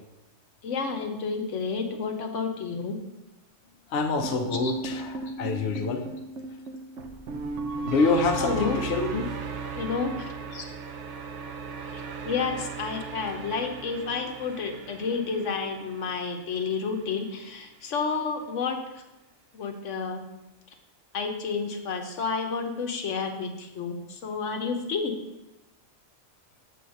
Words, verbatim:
Yeah, I'm doing great. What about you? I'm also good as usual. Mm, do you have something to So, share with me? you know, yes, I have. Like, if I could re- redesign my daily routine, so what would uh, I change first? So, I want to share with you. So, are you free?